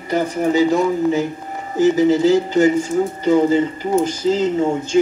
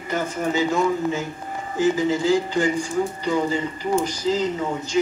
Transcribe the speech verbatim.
Fra le donne e benedetto è il frutto del tuo seno, Gesù.